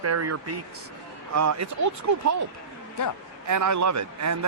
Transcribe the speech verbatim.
Barrier Peaks. Uh, it's old school pulp. Yeah. And I love it. And